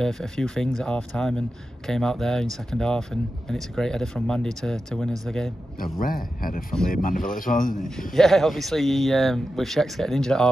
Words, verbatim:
A few things at half time and came out there in second half, and, and it's a great header from Mandy to, to win us the game. A rare header from Liam Mandeville as well, isn't it? Yeah, obviously um, with Shex getting injured at half